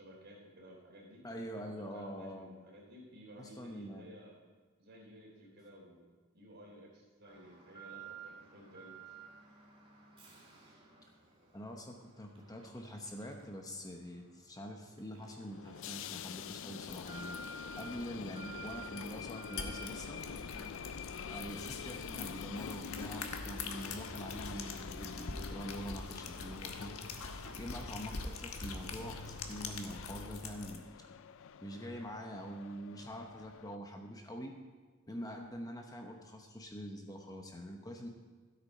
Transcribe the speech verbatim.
شبكات وكده والحاجات دي. ايوه ايوه اه بتعرف نتورك آه. والحاجات دي، وفي برامج اصلا تاني اللي هي زي يونيتي وكده، ويو اي يو اكس، زي حاجه لها فرونت اند. انا اصلا كنت كنت هدخل حاسبات، بس مش عارف ايه اللي حصل، ما حبيتش ما حبيتش قوي بصراحه يعني. قبل يعني وانا في الدراسه في المدرسه لسه يعني شفت كان البرمجه وبتاع، كان الموضوع كان عليها من الدكتوراه اللي هو ما كنتش في الموضوع. يوم ما اتعمقت اكتر في الموضوع حسيت ان أنا الحوار ده يعني مش جاي معايا، او مش عارف اذاكره او ما حبيتهوش قوي. مما ادى ان انا فاهم قلت خلاص اخش بيزنس بقى وخلاص يعني. كويس